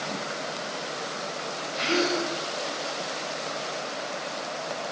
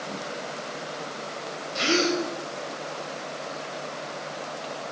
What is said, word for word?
(no speech)